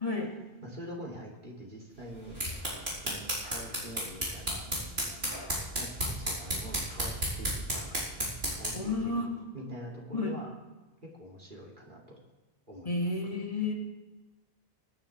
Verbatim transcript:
はい。まあ、そういうところに入っていて、実際に、最近を見たら、変わっているみたいなところは、結構面白いかなと思います。ええー